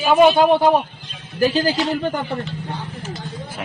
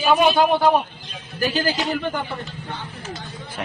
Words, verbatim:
থামো থামো থামো দেখে দেখে মিলবে তারপরে